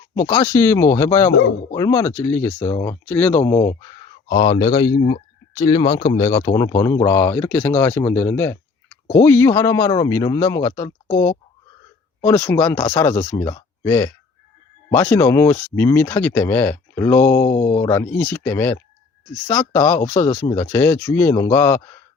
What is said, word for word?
뭐 가시 뭐 해봐야 뭐 얼마나 찔리겠어요. 찔려도 뭐 아 내가 이 찔린 만큼 내가 돈을 버는구나 이렇게 생각하시면 되는데, 그 이유 하나만으로 미음나무가 떴고 어느 순간 다 사라졌습니다. 왜? 맛이 너무 밋밋하기 때문에, 별로란 인식 때문에 싹 다 없어졌습니다. 제 주위의 농가